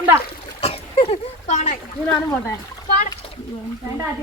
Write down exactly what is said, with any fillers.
ഞാനും പോട്ടെ